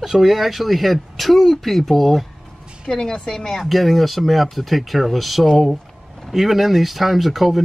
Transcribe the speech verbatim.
So we actually had two people getting us a map. Getting us a map to take care of us. So even in these times of COVID